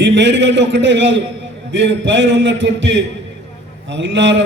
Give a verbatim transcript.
ఈ మేడిగడ్డ ఒక్కటే కాదు, దీని పైన ఉన్నటువంటి అన్నారం